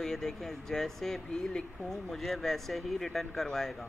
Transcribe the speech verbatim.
तो ये देखें, जैसे भी लिखूं मुझे वैसे ही रिटर्न करवाएगा।